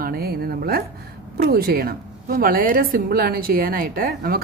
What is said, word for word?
ആണ് എന്ന് നമ്മൾ പ്രൂവ് ചെയ്യണം. അപ്പോൾ വളരെ സിമ്പിൾ ആണ് ചെയ്യാനായിട്ട്. നമുക്ക്